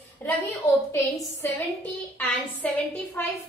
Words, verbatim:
Ravi obtained seventy and seventy-five